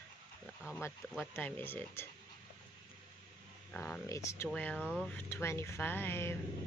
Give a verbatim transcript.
Um, what, what time is it? Um, it's twelve twenty-five.